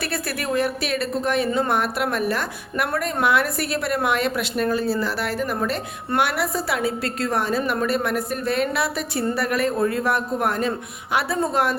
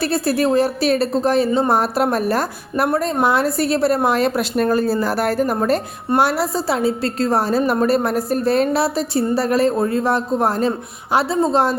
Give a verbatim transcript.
സ്ഥിതി ഉയർത്തിയെടുക്കുക എന്ന് മാത്രമല്ല, നമ്മുടെ മാനസികപരമായ പ്രശ്നങ്ങളിൽ നിന്ന്, അതായത് നമ്മുടെ മനസ്സ് തണിപ്പിക്കുവാനും നമ്മുടെ മനസ്സിൽ വേണ്ടാത്ത ചിന്തകളെ ഒഴിവാക്കുവാനും അത് മുഖാന്തരം